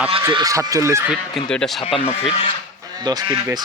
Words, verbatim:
সাতচল্লিশ ফিট, কিন্তু এটা সাতান্ন ফিট, দশ ফিট বেশি।